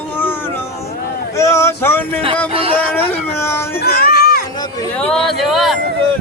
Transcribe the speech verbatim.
Thôi, thôi,